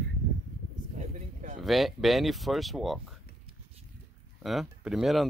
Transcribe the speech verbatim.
Vai brincar. Benny first walk. Hã? Primeiro andar.